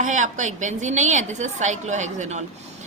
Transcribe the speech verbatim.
है आपका एक बेंजीन नहीं है, दिस इज साइक्लोहेक्सेनॉल।